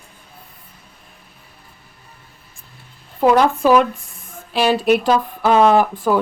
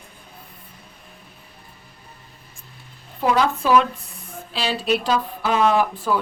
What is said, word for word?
Four of Swords and Eight of uh, Swords.